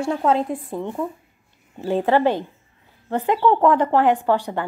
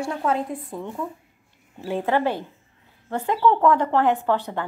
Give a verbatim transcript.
Página quarenta e cinco, letra B. Você concorda com a resposta da